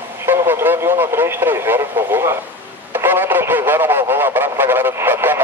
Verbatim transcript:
Chama o controle um três três zero, por favor. Então, um três três zero, um abraço pra galera do estacionamento.